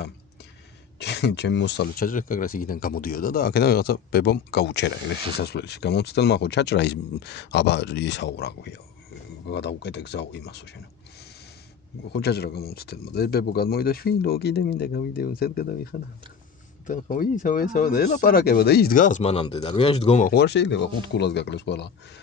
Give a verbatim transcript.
ჩემი მოსწავლე ჩაჭრა კაგრასიგიდან გამოდიოდა და აქედან რაღაცა ბებომ გაუჩერა ეგრე შესასვლელში. გამომცდელმა ხო ჩაჭრა ის აბა ისაურა ქვია. გადაუკეტე გზაო იმასო შენ. ხო ჩაჭრა გამომცდელმა და ბებო გადმოვიდა შვილო კიდე მინდა გავიდე უცებ გადავიხადა. და ხო ისავე ისავე და ელაპარაკება და ის დგას მანამდე და რუიანში დგომა ხო არ შეიძლება ხუთ ქულას გაკლებს ყველა.